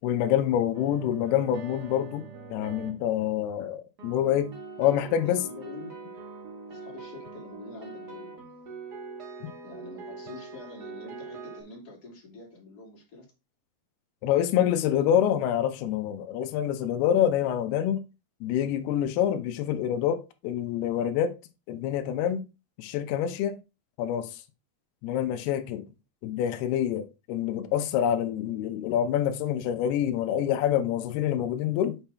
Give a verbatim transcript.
والمجال موجود والمجال مضمون برضه، يعني أنت اللي هو إيه، هو محتاج بس اصحاب الشركه اللي موجودين عندك يعني ما حسوش فعلا ان انت حته ان انتوا هتمشوا دي هتعمل لهم مشكله؟ رئيس مجلس الإدارة ما يعرفش الموضوع ده. رئيس مجلس الإدارة نايم على ودانه، بيجي كل شهر بيشوف الإيرادات الواردات، الدنيا تمام، الشركة ماشية خلاص. إنما المشاكل الداخلية اللي بتأثر على ال- ال- العمال نفسهم اللي شغالين، ولا أي حاجة، الموظفين اللي موجودين دول